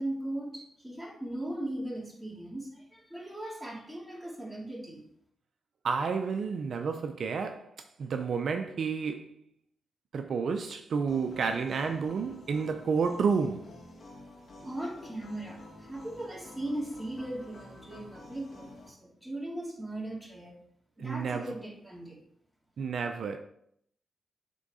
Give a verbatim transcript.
In quote, he had no legal experience, but he was acting like a celebrity. I will never forget the moment he proposed to Caroline Ann Boone in the courtroom. On camera, have you ever seen a serial killer to a public proposal during his murder trial? That's a Never, good Ted Bundy. never.